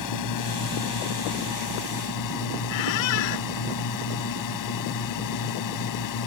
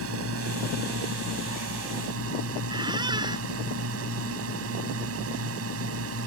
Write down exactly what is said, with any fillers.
(no speech)